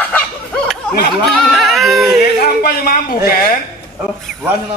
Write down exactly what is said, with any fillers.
Sampai mampu kan?